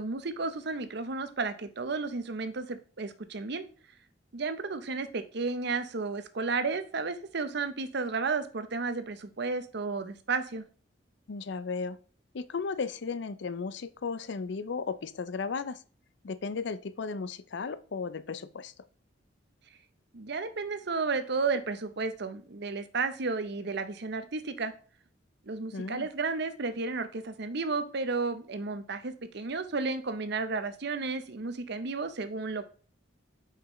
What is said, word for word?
Los músicos usan micrófonos para que todos los instrumentos se escuchen bien. Ya en producciones pequeñas o escolares, a veces se usan pistas grabadas por temas de presupuesto o de espacio. Ya veo. ¿Y cómo deciden entre músicos en vivo o pistas grabadas? ¿Depende del tipo de musical o del presupuesto? Ya depende sobre todo del presupuesto, del espacio y de la visión artística. Los Mm, musicales grandes prefieren orquestas en vivo, pero en montajes pequeños suelen combinar grabaciones y música en vivo según lo